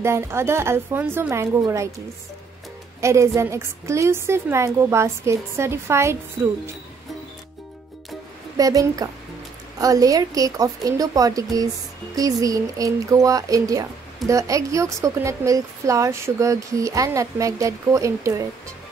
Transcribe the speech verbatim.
than other Alphonso mango varieties. It is an exclusive Mango Basket certified fruit. Bebinca, a layer cake of Indo-Portuguese cuisine in Goa, India. The egg yolks, coconut milk, flour, sugar, ghee and nutmeg that go into it.